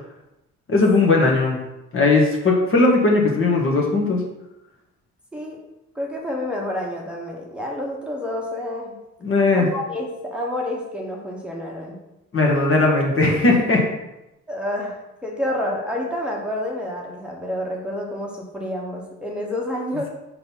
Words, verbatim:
Ese fue un buen año. Ahí es- fue, fue el único año que estuvimos los dos juntos. Sí, creo que fue mi mejor año también. Ya los otros dos, eh, Eh, amores, amores que no funcionaron. verdaderamente. Ah, qué, qué horror. Ahorita me acuerdo y me da risa, pero recuerdo cómo sufríamos en esos años.